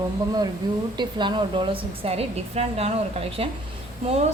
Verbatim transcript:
ரொம்பவே ஒரு பியூட்டிஃபுல்லான ஒரு டோலோ சில்க் சாரீ, டிஃப்ரெண்ட்டான ஒரு கலெக்ஷன். மோஸ்ட்